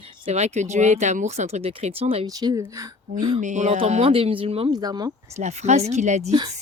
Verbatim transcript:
C'est vrai que Dieu est amour, c'est un truc de chrétien d'habitude. Oui, mais... On l'entend euh... moins des musulmans, bizarrement. La phrase qu'il a dite,